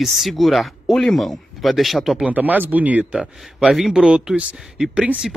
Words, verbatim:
segurar o limão, vai deixar a tua planta mais bonita, vai vir brotos e principalmente